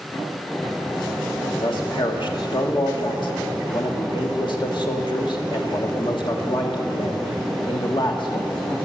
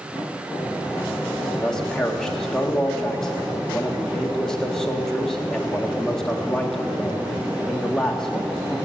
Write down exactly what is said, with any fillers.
Thus perished Stonewall Jackson, one of the ablest of soldiers and one of the most upright of men, in the last of his